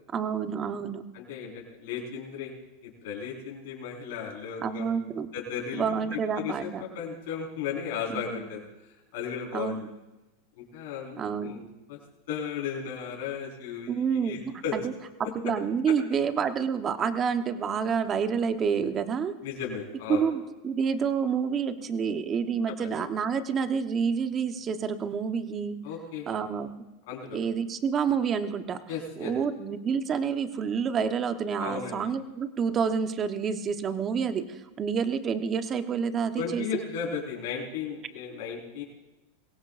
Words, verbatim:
అవును. అవును. అంటే ఏంటంటే, లేచింది నిద్ర లేచింది మహిళా లోకం అవును. దద్దరిల్లింది బావుంటది ఆ పురుష పాట. ప్రపంచం అని ఆ సాంగ్ హ్మ్. ఉంటది. అది గూడా అవును. బావుంటుంది. ఇంకా అవును. హ్మ్. వస్తాడు నారాజు హ్మ్. ఈ అంటే అప్పట్లో అన్నీ ఇవే పాటలు బాగా అంటే బాగా వైరల్ అయిపోయేవి గదా! నిజమే. ఇప్పుడు అవును. ఇదేదో మూవీ వచ్చింది. ఏది ఈ మధ్య నా చెప్పండి. నాగార్జున అదే రీ రిలీజ్ చేశారు ఒక మూవీ. ఓకే. ఆహ్, అందులో ఏది 'శివ' మూవీ అనుకుంటా. యెస్. యెస్. ఓహ్! రీల్స్ అనేవి ఫుల్ వైరల్ అవుతున్నాయి. ఆ అవునండి. సాంగ్ ఇప్పుడు టూ థౌసండ్స్‌లో రిలీజ్ చేసిన మూవీ అది. నియర్లీ ట్వెంటీ ఇయర్స్ అయిపోలేదా అది ట్వెంటీ చేసి? ఇయర్స్ కాదది. నైన్టీన్ ఏ నైన్టీ